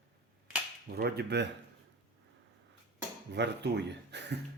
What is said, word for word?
вроді би вартує.